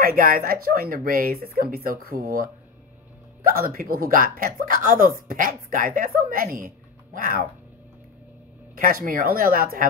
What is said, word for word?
Alright guys, I joined the race. It's gonna be so cool. Look at all the people who got pets. Look at all those pets, guys. There's so many. Wow. Cashmere, you're only allowed to have